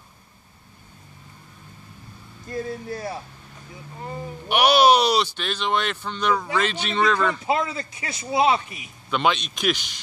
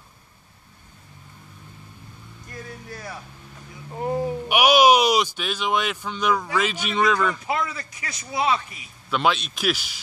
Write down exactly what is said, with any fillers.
Get in there. Oh, oh stays away from the oh, raging river. Part of the Kishwaukee. The mighty Kish.